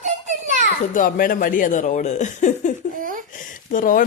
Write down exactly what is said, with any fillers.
അമ്മയുടെ മടിയാ റോഡ്. ഇത് റോഡ്